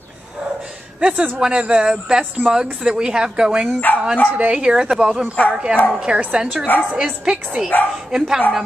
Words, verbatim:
This is one of the best mugs that we have going on today here at the Baldwin Park Animal Care Center. This is Pixie, impound number